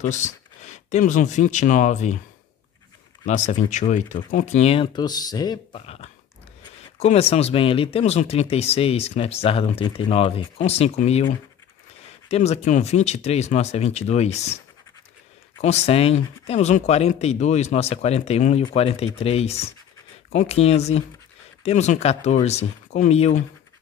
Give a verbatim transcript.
quinhentos. Temos um vinte e nove, nossa, vinte e oito com quinhentos. Epa! Começamos bem ali. Temos um trinta e seis, que não é precisar de um trinta e nove, com cinco mil. Temos aqui um vinte e três, nossa, vinte e dois, com cem. Temos um quarenta e dois, nossa, quarenta e um, e o quarenta e três, com quinze. Temos um quatorze, com mil.